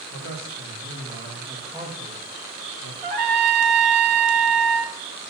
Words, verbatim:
Augustine, meanwhile, was confident.